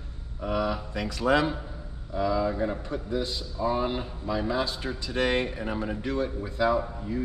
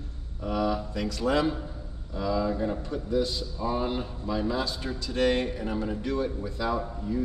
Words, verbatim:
Uh, thanks, Lem. Uh, I'm gonna put this on my master today, and I'm gonna do it without using